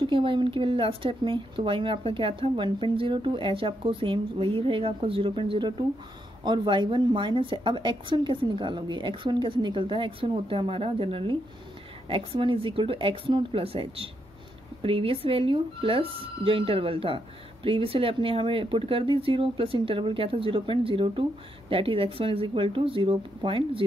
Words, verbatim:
चुके हैं Y one की वैल्यू लास्ट स्टेप में। तो वाई में आपका क्या था one point zero two, H आपको सेम वही रहेगा आपको ज़ीरो पॉइंट ज़ीरो टू और वाई वन माइनस है। अब एक्स वन कैसे निकालोगे, एक्स वन कैसे निकलता है, एक्स वन होता है हमारा generally x one is equal to x not plus H, previous value plus जो इंटरवल था, प्रीवियस वैल्यू अपने यहाँ पे पुट कर दी जीरो प्लस इंटरवल क्या था zero point zero two, that is x one is equal to zero point